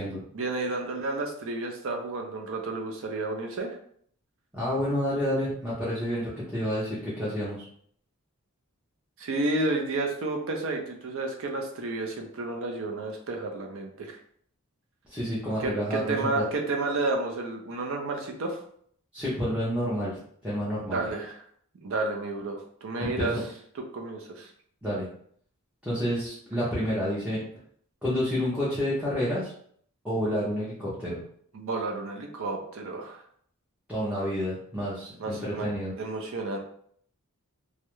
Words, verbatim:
Bien, ahí dándole a las trivias, estaba jugando un rato, ¿le gustaría unirse? Ah, bueno, dale, dale, me parece bien lo que te iba a decir que qué hacíamos. Sí, hoy día estuvo pesadito y tú sabes que las trivias siempre nos ayudan a despejar la mente. Sí, sí, como a ¿Qué, qué relajarnos un tema, qué rato. tema le damos? ¿El, uno normalcito? Sí, pues lo normal, tema normal. Dale, dale, mi bro. Tú me Empiezo, dirás, tú comienzas. dale. Entonces, la primera dice, conducir un coche de carreras o volar un helicóptero. Volar un helicóptero. Toda una vida más Va a ser más entretenido. emocionante.